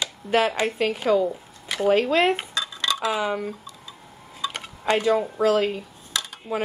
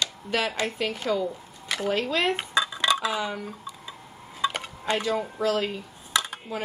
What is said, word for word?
that I think he'll play with. Um, I don't really